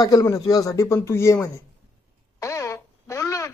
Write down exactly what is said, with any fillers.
टाकेल म्हणे तुझ्यासाठी, पण तू ये म्हणे.